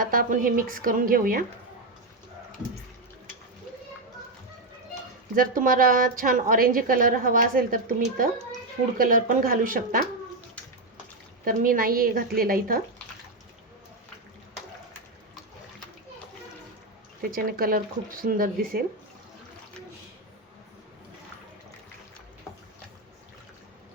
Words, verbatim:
आता आपण हे मिक्स करून घेऊया। जर तुम्हाला छान ऑरेंज कलर हवा असेल तर तुम्ही इथं फूड कलर पण घालू शकता, तर मी नाही घातलेला इथं, त्याच्याने कलर खूप सुंदर दिसेल।